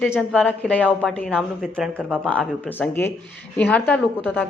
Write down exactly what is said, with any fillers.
Agent દ્વારા ખીલૈયાઓ માટે ઇનામનું વિતરણ કરવામાં આવ્યું. પ્રસંગે નિહાળતા લોકો તથા